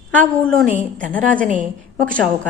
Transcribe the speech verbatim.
ఆ ఊళ్ళోనే ధనరాజనే ఒక షావుకారు